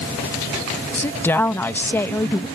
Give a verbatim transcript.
Sit down, I say, or you